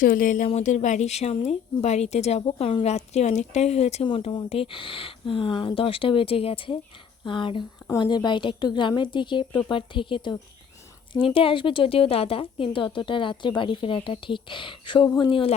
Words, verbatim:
চলে এলাম আমাদের বাড়ির সামনে, বাড়িতে যাব কারণ রাত্রি অনেকটাই হয়েছে, মোটামুটি দশটা বেজে গেছে। আর আমাদের বাড়িটা একটু গ্রামের দিকে প্রপার থেকে, তো নিতে আসবে যদিও দাদা, কিন্তু অতটা রাত্রে বাড়ি ফেরাটা ঠিক শোভনীয়